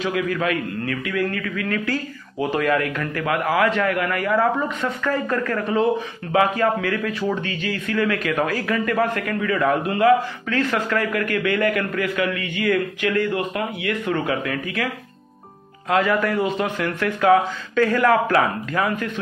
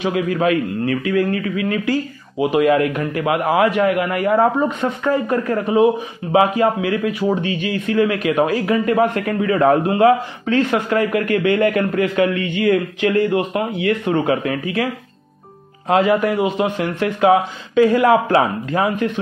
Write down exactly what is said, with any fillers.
फिर भाई Nifty bank Nifty फिर निफ्टी, वो तो यार एक घंटे बाद आ जाएगा ना यार। आप लोग सब्सक्राइब करके रख लो, बाकी आप मेरे पे छोड़ दीजिए, इसीलिए मैं कहता हूं एक घंटे बाद सेकंड वीडियो डाल दूंगा। प्लीज सब्सक्राइब करके बेल आइकन प्रेस कर लीजिए। चलिए दोस्तों ये शुरू करते हैं, ठीक है। आ जाते हैं दोस्तों सेंसेक्स का पहला प्लान, ध्यान से